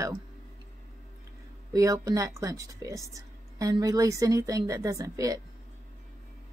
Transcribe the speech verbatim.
So we open that clenched fist and release anything that doesn't fit.